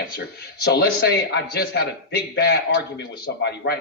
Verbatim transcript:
answer. So let's say I just had a big bad argument with somebody right